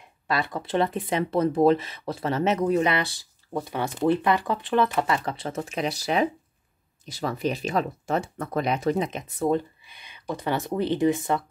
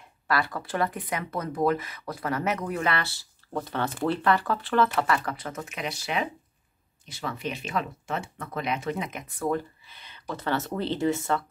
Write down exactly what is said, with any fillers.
párkapcsolati szempontból, ott van a megújulás, ott van az új párkapcsolat, ha párkapcsolatot keresel, és van férfi halottad, akkor lehet, hogy neked szól. Ott van az új időszak,